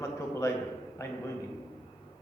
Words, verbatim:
Çok kolaydır. Aynı bunun gibi.